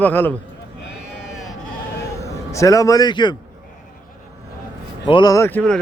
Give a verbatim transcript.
Bakalım. Selamünaleyküm. Oğlaklar kimin acaba?